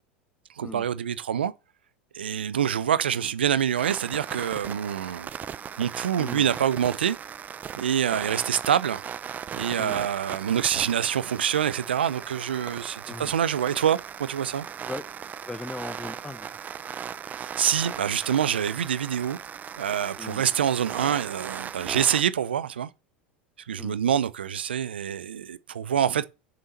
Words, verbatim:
Comparé Mmh. au début des trois mois et donc je vois que là, je me suis bien amélioré, c'est-à-dire que mon mon pouls, lui, n'a pas augmenté et heu, est resté stable et Mmh. heu, mon oxygénation fonctionne et cetera donc heu, je c'est de cette Mmh. façon-là que je vois et toi? Comment tu vois ça? Ouais, tu as jamais en zone un, du coup? Si, bah, justement, j'avais vu des vidéos, heu, pour Mmh. rester en zone un et heu, bah, j'ai essayé pour voir, tu vois? Parce que je me Mmh. demande donc heu, j'essaie et pour voir, en fait